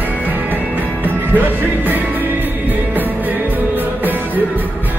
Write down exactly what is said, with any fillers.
Country